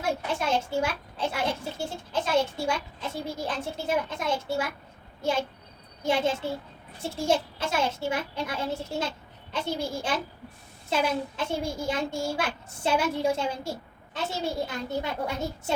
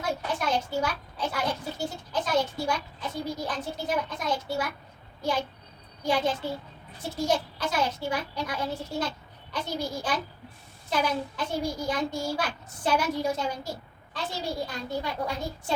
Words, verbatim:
S I X T Y, S I X sixty-six, S I X T Y, S E V E N sixty-seven, S I X T Y, E I E I T S T sixty-eight, S I X T Y, N I N E sixty-nine, S E V E N seven, S E V E N T Y seven zero seventeen, S E V E N T Y O N E